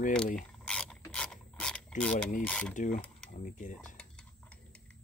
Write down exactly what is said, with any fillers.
really do what it needs to do. Let me get it.